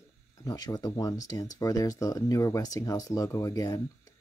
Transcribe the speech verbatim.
I'm not sure what the one stands for. There's the newer Westinghouse logo again.